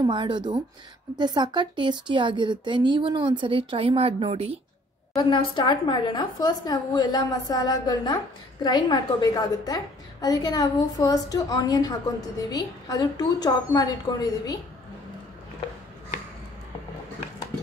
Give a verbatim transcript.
ಮಾಡೋದು ಮತ್ತು ಸಖತ್ ಟೇಸ್ಟಿಯಾಗಿರುತ್ತೆ. ನೀವೂ ಒಂದ್ಸರಿ ಟ್ರೈ ಮಾಡಿ ನೋಡಿ. ಇವಾಗ ನಾವು ಸ್ಟಾರ್ಟ್ ಮಾಡೋಣ. ಫಸ್ಟ್ ನಾವು ಎಲ್ಲ ಮಸಾಲಗಳನ್ನ ಗ್ರೈಂಡ್ ಮಾಡ್ಕೋಬೇಕಾಗುತ್ತೆ. ಅದಕ್ಕೆ ನಾವು ಫಸ್ಟು ಆನಿಯನ್ ಹಾಕೊತಿದ್ದೀವಿ. ಅದು ಟೂ ಚಾಪ್ ಮಾಡಿ ಇಟ್ಕೊಂಡಿದ್ದೀವಿ.